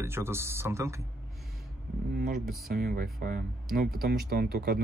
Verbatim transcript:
Что-то с антенкой? Может быть, с самим Wi-Fi. Ну, потому что он только одну